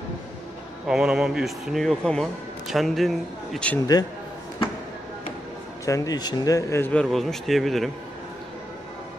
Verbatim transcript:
aman aman bir üstünlüğü yok ama kendin içinde kendi içinde ezber bozmuş diyebilirim.